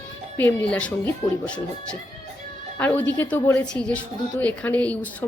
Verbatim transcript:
প্রেমলীলা সঙ্গীত পরিবেশন হচ্ছে। আর ওইদিকে তো বলেছি যে শুধু তো এখানে এই উৎসব